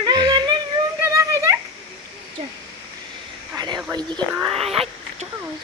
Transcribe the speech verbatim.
রুমটা দেখা যাক। আরে ওইদিকে নয়।